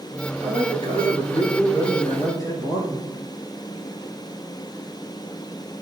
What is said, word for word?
Cada, cada grupo grande, tem bom.